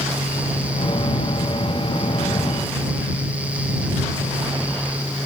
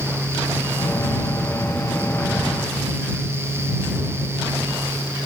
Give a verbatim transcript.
(no speech)